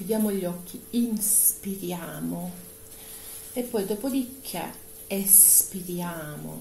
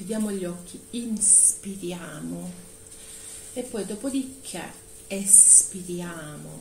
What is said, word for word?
Chiudiamo gli occhi, inspiriamo e poi dopodiché espiriamo.